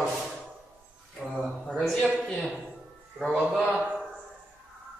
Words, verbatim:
Розетки, провода.